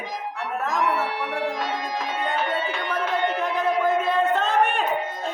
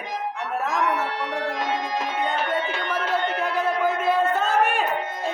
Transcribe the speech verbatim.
அந்த ராமனை கொல்றது பேச்சுக்கு மறுபடியும் கேட்காத போயிட்டு சாமி